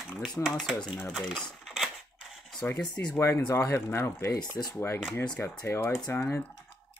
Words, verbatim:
And this one also has a metal base. So I guess these wagons all have metal base. This wagon here has got tail lights on it.